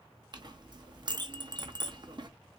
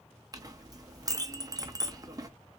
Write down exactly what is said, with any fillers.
(no speech)